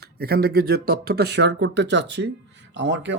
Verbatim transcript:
এখান থেকে যে তথ্যটা শেয়ার করতে চাচ্ছি, আমাকে